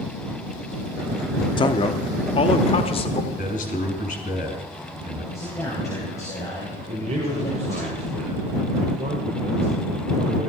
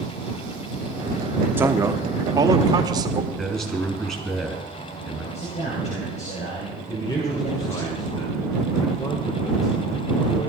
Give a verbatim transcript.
Tango, follow consciousness. That is the Ruger's bed. Sit down, Turkey, said I.